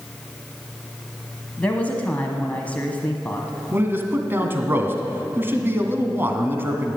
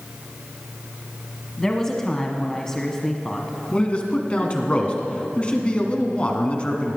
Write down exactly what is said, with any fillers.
There was a time when I seriously thought, when it is put down to roast, there should be a little water in the dripping